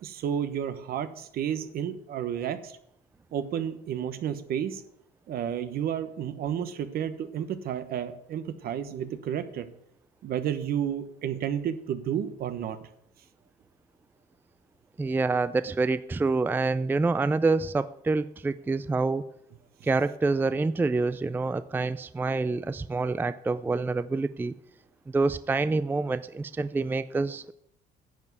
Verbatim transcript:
so your heart stays in a relaxed, open emotional space. Uh, you are m- almost prepared to empathize, uh, empathize with the character, whether you intended to do or not. Yeah, that's very true. And you know, another subtle trick is how characters are introduced. You know, a kind smile, a small act of vulnerability. Those tiny moments instantly make us